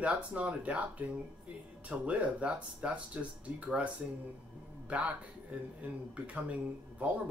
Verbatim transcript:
That's not adapting to live. That's that's just degressing back and, and becoming vulnerable.